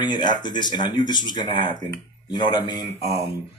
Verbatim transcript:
it after this, and I knew this was gonna happen. You know what I mean? Um,